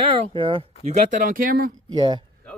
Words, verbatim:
Carol. Yeah. You got that on camera? Yeah.